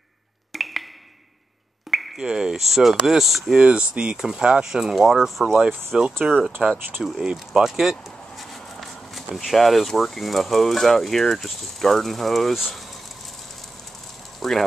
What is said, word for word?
Okay, so this is the Compassion Water for Life filter attached to a bucket. And Chad is working the hose out here, just his garden hose. We're gonna have